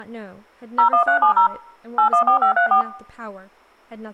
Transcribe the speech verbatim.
No, had never thought about it, and what was more, had not the power, had not